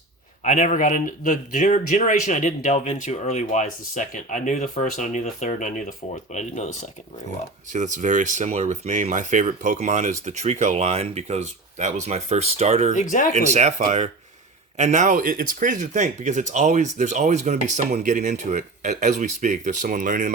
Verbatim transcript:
I never got into... The gener- generation I didn't delve into early-wise the second. I knew the first, and I knew the third, and I knew the fourth, but I didn't know the second very yeah. well. See, that's very similar with me. My favorite Pokemon is the Trico line, because that was my first starter exactly. in Sapphire. And now, it, it's crazy to think, because it's always there's always going to be someone getting into it. As we speak, there's someone learning